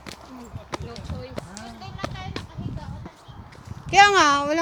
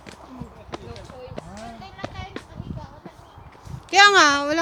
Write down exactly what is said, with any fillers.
Kaya nga, wala